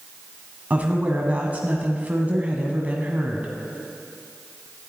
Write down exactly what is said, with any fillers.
Of her whereabouts nothing further had ever been heard.